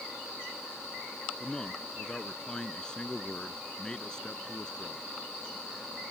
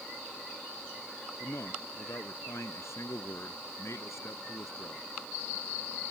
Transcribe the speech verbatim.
The monk, without replying a single word, made a step to withdraw.